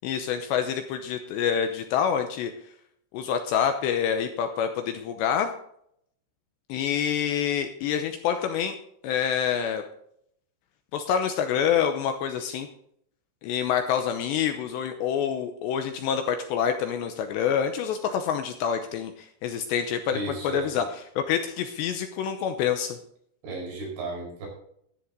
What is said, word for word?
Isso, a gente faz ele por digi- é, digital, a gente usa o WhatsApp é, aí para poder divulgar. E, e a gente pode também é, postar no Instagram, alguma coisa assim, e marcar os amigos, ou, ou, ou a gente manda particular também no Instagram. A gente usa as plataformas digitais aí que tem existente aí para depois Isso, poder é. avisar. Eu acredito que físico não compensa. É digital, então.